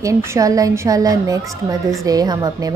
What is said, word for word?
इंशाल्लाह इंशाल्लाह next mother's day हम अपने